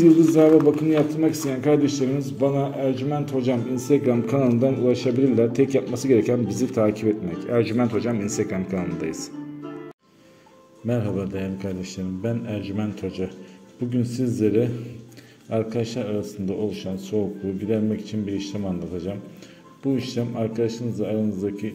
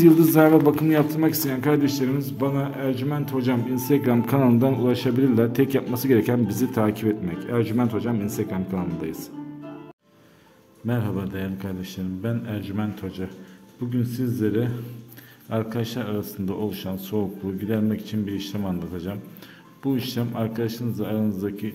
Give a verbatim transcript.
Yıldızlarla bakımı yaptırmak isteyen kardeşlerimiz bana Ercüment Hocam Instagram kanalından ulaşabilirler. Tek yapması gereken bizi takip etmek. Ercüment Hocam Instagram kanalındayız. Merhaba değerli kardeşlerim, ben Ercüment Hoca. Bugün sizlere arkadaşlar arasında oluşan soğukluğu gidermek için bir işlem anlatacağım. Bu işlem arkadaşınızla aranızdaki